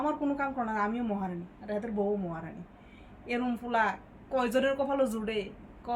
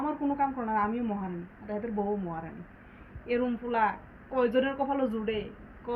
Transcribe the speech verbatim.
আমার কোনো কাম করে না, আমিও মহারানী আর এদের বউ মহারানী। এরম ফুলা কয়জনের কপালও জুড়ে